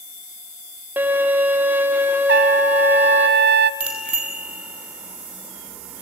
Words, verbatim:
(no speech)